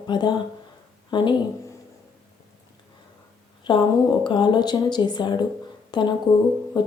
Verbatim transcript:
పద అని రాము ఒక ఆలోచన చేశాడు. తనకు